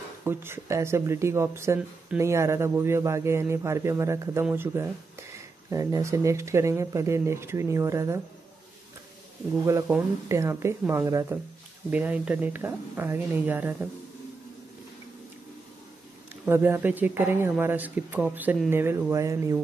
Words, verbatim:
कुछ एसेबिलिटी का ऑप्शन नहीं आ रहा था, वो भी अब आ गया, यानी एफ आर पी हमारा ख़त्म हो चुका है। एंड ऐसे नेक्स्ट करेंगे, पहले नेक्स्ट भी नहीं हो रहा था, गूगल अकाउंट यहाँ पे मांग रहा था, बिना इंटरनेट का आगे नहीं जा रहा था। अब यहाँ पे चेक करेंगे हमारा स्किप का ऑप्शन इनेबल हुआ है या नहीं हुआ।